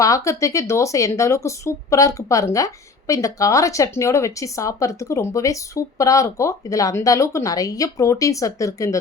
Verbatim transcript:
பார்க்கறதுக்கு தோசை எந்த அளவுக்கு சூப்பராக இருக்குது பாருங்கள். இப்போ இந்த கார சட்னியோடு வச்சு சாப்பிட்றதுக்கு ரொம்பவே சூப்பராக இருக்கும். இதில் அந்த அளவுக்கு நிறைய ப்ரோட்டீன் சத்து இருக்குது இந்த